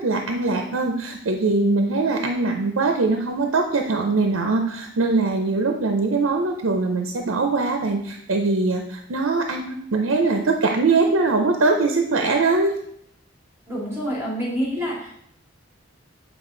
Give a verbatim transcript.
là ăn lạc hơn, tại vì mình thấy là ăn mặn quá thì nó hông có tốt cho thận này nọ, nên là nhiều lúc là những cái món đó thường là mình sẽ bỏ qua á bạn, tại vì, ờ, nó ăn mình thấy là có cảm giác nó hổng có tốt cho sức khỏe lắm. Đúng rồi, ờ, mình nghĩ là